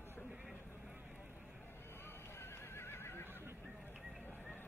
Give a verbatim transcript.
(no speech)